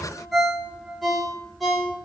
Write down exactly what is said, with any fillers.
(no speech)